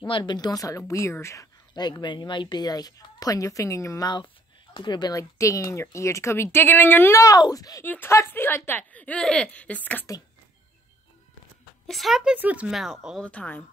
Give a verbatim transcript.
You might have been doing something weird. Like, man, you might be, like, putting your finger in your mouth. You could have been, like, digging in your ears. You could be digging in your nose. You touched me like that. Ugh, disgusting. This happens with Mel all the time.